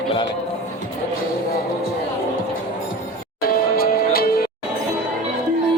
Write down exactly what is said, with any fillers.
Wala na.